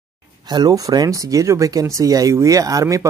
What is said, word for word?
hello friends, ये जो vacancy आई हुई है आर्मी